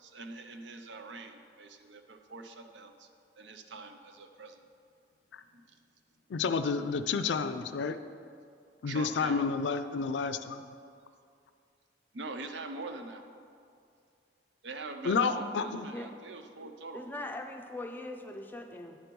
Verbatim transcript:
in, in his uh, reign, basically. There have been four shutdowns in his time as a president. We're talking about the, the two times, right? Trump, this time and the, la in the last time. No, he's had more than that. They haven't been. No. It's not every four years for the shutdown.